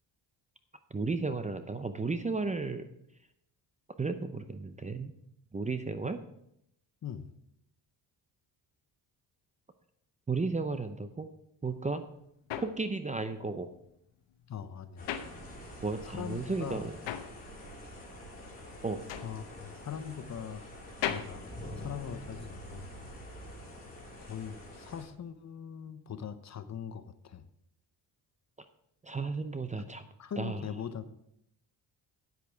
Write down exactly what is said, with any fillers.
무리 생활을 한다고? 아, 무리 생활을 그래도 모르겠는데. 무리 생활? 음. 무리 생활을 한다고? 뭘까? 코끼리는 아닐 거고. 어, 아니야. 뭐, 원숭이도 사람보다, 아니고. 어, 어, 사람보다 작아. 사람으로 따지면 거의 사슴보다 작은 것 같아. 사슴보다 큰 작다. 개보다,